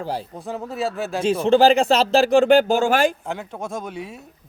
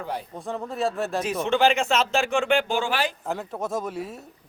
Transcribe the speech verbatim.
ভাই পছন্দ বন্ধু রিয়াদ ভাই দায়িত্ব জি ছোট ভাইয়ের কাছে আবদার করবে বড় ভাই আমি একটা কথা বলি